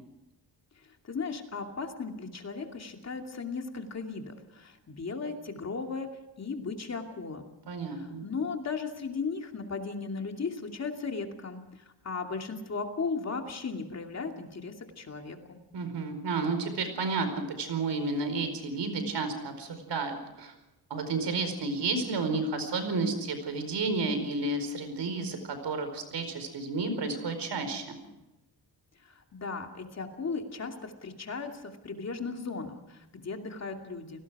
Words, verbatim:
Ты знаешь, а опасными для человека считаются несколько видов: белая, тигровая и бычья акула. Понятно. Но даже среди них нападения на людей случаются редко, а большинство акул вообще не проявляют интереса к человеку. Мгм. А, ну теперь понятно, почему именно эти виды часто обсуждают. А вот интересно, есть ли у них особенности поведения или среды, из-за которых встреча с людьми происходит чаще? Да, эти акулы часто встречаются в прибрежных зонах, где отдыхают люди.